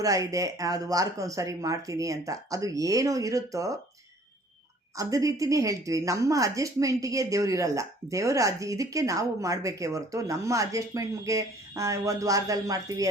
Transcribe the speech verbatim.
ದೂರ ಇದೆ, ಅದು ವಾರಕ್ಕೊಂದ್ಸರಿ ಮಾಡ್ತೀನಿ ಅಂತ, ಅದು ಏನೋ ಇರುತ್ತೋ ಅದೇ ರೀತಿನೇ ಹೇಳ್ತೀವಿ. ನಮ್ಮ ಅಡ್ಜಸ್ಟ್ಮೆಂಟಿಗೆ ದೇವ್ರಿರಲ್ಲ. ದೇವರ ಅಜ್ಜಿ ಇದಕ್ಕೆ ನಾವು ಮಾಡಬೇಕೇ ಹೊರತು ನಮ್ಮ ಅಡ್ಜಸ್ಟ್ಮೆಂಟ್ಗೆ ಒಂದು ವಾರದಲ್ಲಿ ಮಾಡ್ತೀವಿ